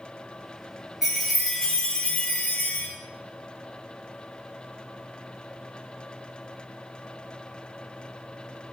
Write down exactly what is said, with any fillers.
(no speech)